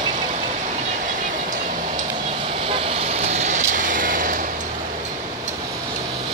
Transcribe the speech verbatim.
(no speech)